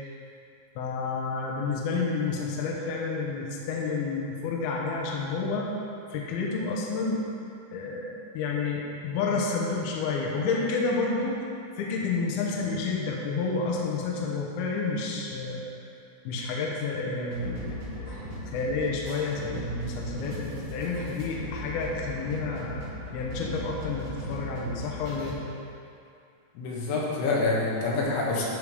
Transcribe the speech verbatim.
فبالنسبه لي من المسلسلات فعلا اللي تستاهل الفرجه عليها، عشان هو فكرته اصلا يعني بره الصندوق شويه، وغير كده برضه فكره ان المسلسل يشدك وهو اصلا مسلسل واقعي، مش مش حاجات خياليه شويه زي المسلسلات اللي بتتعمل، دي حاجه تخليها يعني تشدك اكتر انك تتفرج عليه، صح ولا ايه؟ بالظبط، لا يعني انت عندك حق.